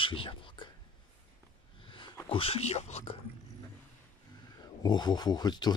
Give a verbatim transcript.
Кушай яблоко. Кушай яблоко. Ого, это